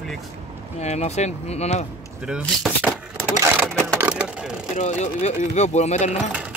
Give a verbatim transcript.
Eh, no sé, no nada. ¿Pero dónde? Pero yo, yo, yo veo puro metal nomás.